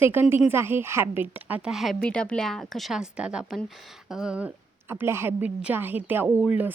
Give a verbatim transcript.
Second things आहे habit. आता habit आपल्या कशा असतात, आपण आपल्या हॅबिट ज्या आहेत त्या ओल्ड